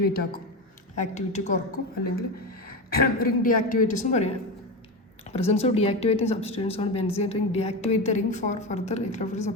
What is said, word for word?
Activate ആക്കും, activity കുറക്കും, അല്ലെങ്കിൽ ring deactivators എന്ന് പറയാം. Presence of deactivating substance on benzene ring deactivate the ring for further electrophilic